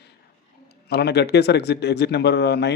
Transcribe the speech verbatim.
అలానే Ghatkesar exit exit number nine